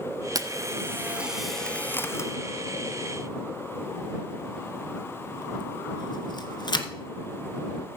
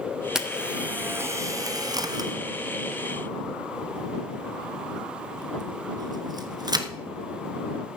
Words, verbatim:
(no speech)